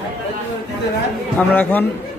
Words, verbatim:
আমরা এখন